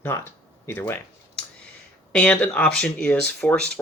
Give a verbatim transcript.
not. Either way. And an option is forced